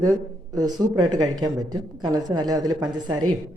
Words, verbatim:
ഇത് സൂപ്പറായിട്ട് കഴിക്കാൻ പറ്റും. കാരണം വെച്ചാൽ നല്ല അതിൽ പഞ്ചസാരയും